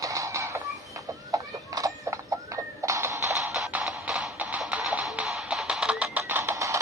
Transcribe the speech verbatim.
(no speech)